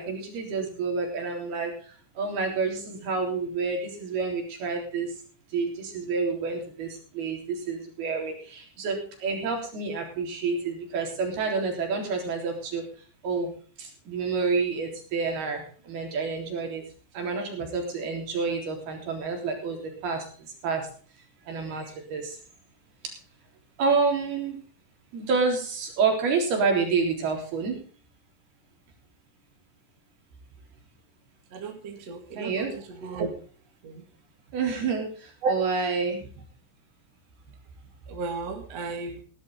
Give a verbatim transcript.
I literally just go back and I'm like, oh my god, this is how we were. This is when we tried this dish. This is where we went to this place. This is where we. So it helps me appreciate it because sometimes, honestly, I don't trust myself to. Oh, the memory it's there and I, I, mean, I enjoyed it. I might not trust myself to enjoy it or phantom. I just like, oh, it's the past. It's past, and I'm out with this. Um, does or can you survive a day without phone? I don't think so. You Can don't want you? it to go. Why? Well, I